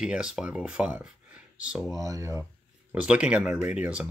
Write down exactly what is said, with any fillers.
T S five oh five. So I uh, was looking at my radios and